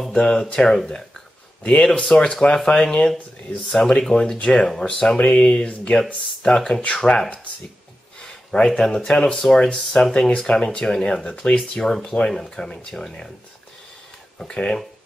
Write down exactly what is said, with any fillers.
the tarot deck. The Eight of Swords, clarifying it, is somebody going to jail, or somebody gets stuck and trapped, right? And the Ten of Swords, something is coming to an end, at least your employment coming to an end, okay?